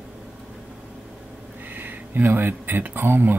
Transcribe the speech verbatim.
You know, it, it almost